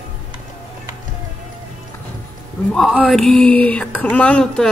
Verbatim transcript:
Варик, mano, tu é